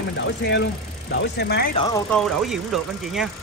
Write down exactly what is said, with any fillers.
Mình đổi xe luôn, đổi xe máy, đổi ô tô, đổi gì cũng được anh chị nha.